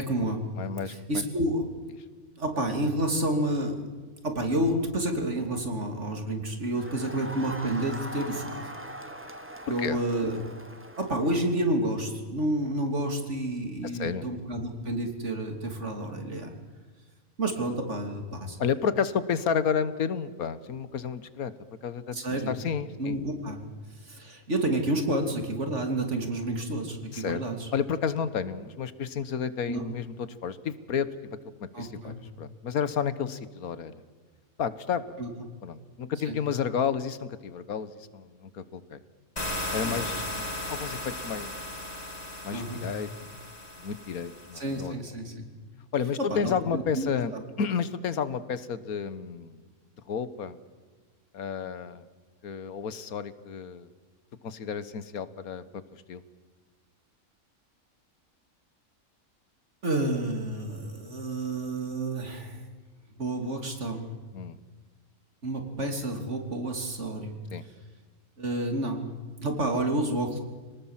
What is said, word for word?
É como eu. mais mais mais Isso, opa, em relação a. Opa, eu depois acabei, em relação a- aos brincos, eu depois acabei por me arrepender de ter usado. Eu, porquê? eh, opa, hoje em dia não gosto, não, não gosto A e e estou um sério? bocado arrependido de ter, ter furado a orelha. É. Mas pronto, opa, passa. Olha, por acaso estou a pensar agora em meter um, pá, assim uma coisa muito discreta, por acaso até estou a pensar Sério? sim, sim, Não, opa. Eu tenho aqui uns quantos aqui guardados, ainda tenho os meus brincos todos aqui certo. guardados. Olha, por acaso não tenho, os meus piercings eu deitei Não? mesmo todos fora. Tive preto, tive aquele como eu te disse, tive Ok. vários, pronto, mas era só naquele sítio da orelha. Pá, gostava, Uhum. pronto. Nunca tive Sim. nenhumas argolas, isso nunca tive, argolas isso não nunca coloquei. Era mais alguns efeitos mais mais Aham. direitos, muito direitos, não Sim, não sim, sim, sim. olha, mas tu Opa, tens não, alguma não não peça está. mas tu tens alguma peça de de roupa, ah, que ou acessório que tu consideras essencial para para o teu estilo? Ah, boa, boa questão. Hum, Uma peça de roupa ou acessório? sim. Ah, não. Opa, olha, eu uso óculos.